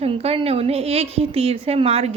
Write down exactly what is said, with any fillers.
शंकर ने उन्हें एक ही तीर से मार